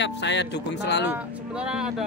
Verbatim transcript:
Saya dukung selalu. Sebenarnya ada